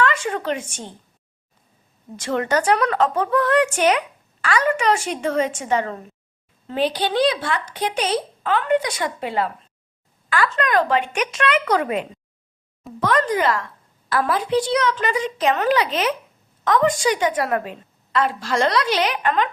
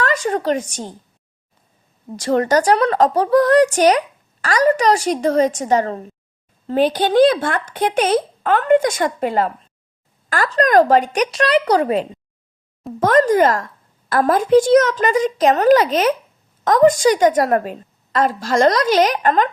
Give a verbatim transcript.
শুরু করেছি। ঝোলটা যেমন অপূর্ব হয়েছে, আলুটাও সিদ্ধ হয়েছে দারুণ। মেখে নিয়ে ভাত খেতেই অমৃত স্বাদ পেলাম। আপনারাও বাড়িতে ট্রাই করবেন। বন্ধুরা, আমার ভিডিও আপনাদের কেমন লাগে অবশ্যই তা জানাবেন, আর ভালো লাগলে আমার